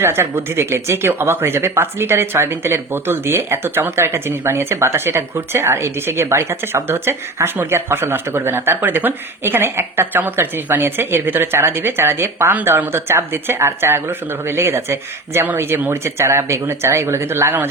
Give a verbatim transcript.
রাজার বুদ্ধি দেখলে যে কেউ অবাক হয়ে যাবে। পাঁচ লিটারের সয়াবিন তেলের বোতল দিয়ে এত চমৎকার একটা জিনিস বানিয়েছে। বাতাসে এটা ঘুরছে আর এই ডিশে গিয়ে বাড়ি খাচ্ছে, শব্দ হচ্ছে, হাঁস মুরগি আর ফসল নষ্ট করবে না। তারপরে দেখুন এখানে একটা চমৎকার জিনিস বানিয়েছে, এর ভিতরে চারা দিবে, চারা দিয়ে পাম দেওয়ার মতো চাপ দিচ্ছে আর চারাগুলো সুন্দরভাবে লেগে যাচ্ছে। যেমন ওই যে মরিচের চারা, বেগুনের চারা, এগুলো কিন্তু লাগানো